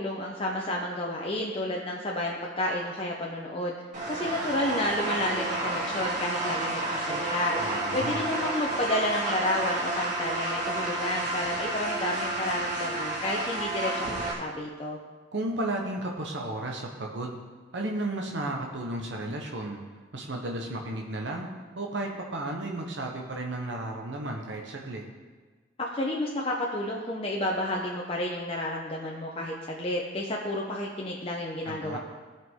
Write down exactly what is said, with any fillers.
tulong ang sama-samang gawain tulad ng sabayang pagkain o kaya panunood. Kasi natural na lumalalim ang koneksyon kahit narinig ang salita. Pwede din namang magpadala ng larawan o kanta na may kahulugan para maiparamdam yung nararamdaman kahit hindi diretsong masasabi ito. Kung palaging kapos sa oras at pagod, alin ang mas nakakatulong sa relasyon? Mas madalas makinig na lang o kahit papaano ay magsabi pa rin ng nararamdaman kahit saglit? Actually, mas nakakatulong kung naibabahagi mo pa rin yung nararamdaman mo kahit saglit, kaysa puro pakikinig lang yung ginagawa. Tama.